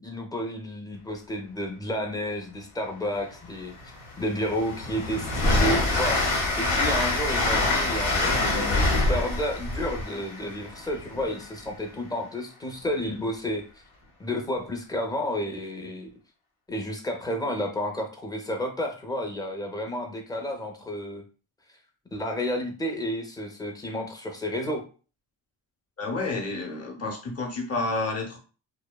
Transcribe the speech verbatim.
Il nous po- il, il postait de, de la neige, des Starbucks, des, des bureaux qui étaient stylés, tu vois. Et puis un jour, il m'a dit, en vrai, c'est devenu super da- dur de, de vivre seul, tu vois. Il se sentait tout le temps tout, tout seul, il bossait deux fois plus qu'avant et, et jusqu'à présent, il n'a pas encore trouvé ses repères, tu vois. Il y a, il y a vraiment un décalage entre la réalité et ce, ce qui montre sur ses réseaux. Ben ouais, et, euh, parce que quand tu pars à l'étranger,